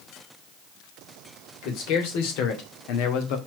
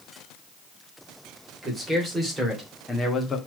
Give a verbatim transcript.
Could scarcely stir it, and there was but